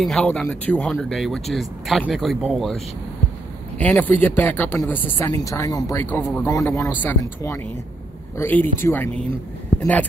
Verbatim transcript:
being held on the two hundred day, which is technically bullish. And if we get back up into this ascending triangle and break over, we're going to one oh seven twenty, or eighty-two, I mean, and that's